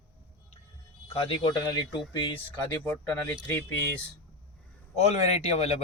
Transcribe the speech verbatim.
khadi ಕಾಟನಲ್ಲಿ two piece, khadi ಕಾಟನಲ್ಲಿ three piece, all variety available